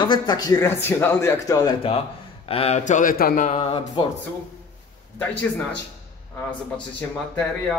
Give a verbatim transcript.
Nawet taki racjonalny jak toaleta, e, toaleta na dworcu, dajcie znać, a zobaczycie materiał.